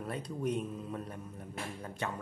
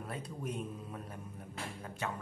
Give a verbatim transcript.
lấy cái quyền mình làm làm làm, làm chồng